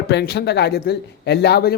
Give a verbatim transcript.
പെൻഷൻ്റെ കാര്യത്തിൽ എല്ലാവരും